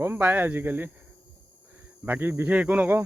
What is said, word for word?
গম পায় আজিকালি। বাকী বিশেষ একো নকওঁ।